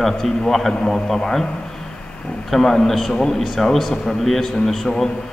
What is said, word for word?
يأتي لي واحد مول طبعا، وكما أن الشغل يساوي صفر. ليش؟ لأن الشغل